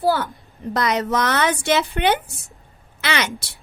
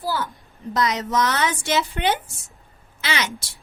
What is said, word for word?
form by vast deference and